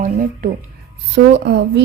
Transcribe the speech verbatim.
on two. So uh, we